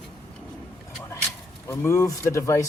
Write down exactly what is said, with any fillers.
I want to remove the device